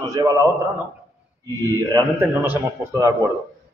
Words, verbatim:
nos lleva a la otra, ¿no? Y realmente no nos hemos puesto de acuerdo.